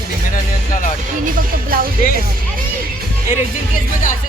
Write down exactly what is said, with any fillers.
फक्त blouse resin केस मध्ये